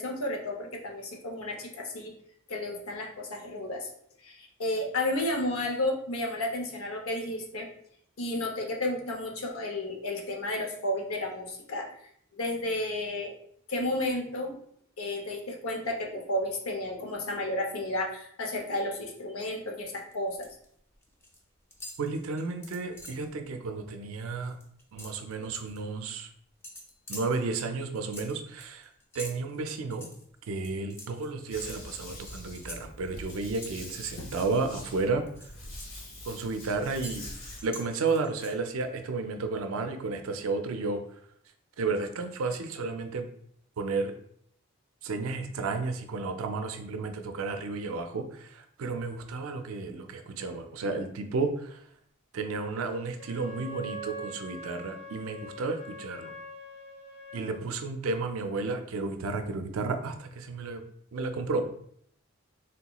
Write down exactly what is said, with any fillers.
sobre todo porque también soy como una chica así que le gustan las cosas rudas. Eh, a mí me llamó algo, me llamó la atención algo que dijiste y noté que te gusta mucho el, el tema de los hobbies de la música. ¿Desde qué momento eh, te diste cuenta que tus hobbies tenían como esa mayor afinidad acerca de los instrumentos y esas cosas? Pues literalmente, fíjate que cuando tenía más o menos unos nueve, diez años más o menos, tenía un vecino que él todos los días se la pasaba tocando guitarra, pero yo veía que él se sentaba afuera con su guitarra y le comenzaba a dar, o sea, él hacía este movimiento con la mano y con esto hacía otro y yo, de verdad es tan fácil solamente poner señas extrañas y con la otra mano simplemente tocar arriba y abajo, pero me gustaba lo que, lo que escuchaba, o sea, el tipo tenía una, un estilo muy bonito con su guitarra y me gustaba escucharlo. Y le puse un tema a mi abuela, quiero guitarra, quiero guitarra, hasta que se me la, me la compró.